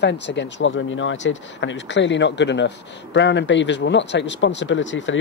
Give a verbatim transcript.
defence against Rotherham United, and it was clearly not good enough. Brown and Beavers will not take responsibility for the